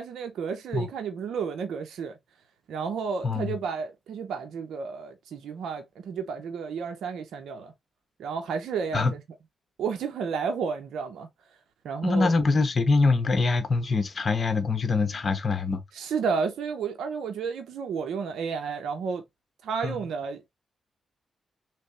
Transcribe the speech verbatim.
但是那个格式一看就不是论文的格式，然后他就把他就把这个几句话，他就把这个一二三给删掉了，然后还是 A I 生成，我就很来火，你知道吗？然后那那这不是随便用一个 A I 工具查 A I 的工具都能查出来吗？是的，所以我而且我觉得又不是我用的 A I，然后他用的